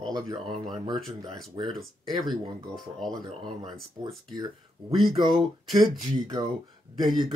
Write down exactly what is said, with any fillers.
all of your online merchandise. Where does everyone go for all of their online sports gear? We go to G Go. There you go.